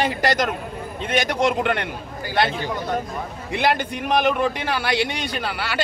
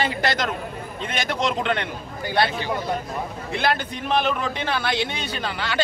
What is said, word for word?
Hit అవుతారు ఇది అయితే కోరుకుంటా నేను. ఇలాంటి సినిమాలు రొటీన్ అన్న ఎన్ని తీసిన అన్న అంటే